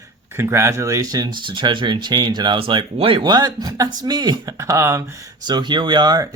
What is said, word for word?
congratulations to Treasure and Change. And I was like, wait, what? That's me. Um, so here we are.